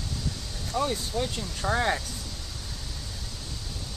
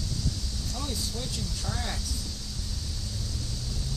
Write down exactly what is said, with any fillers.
Oh, he's switching tracks.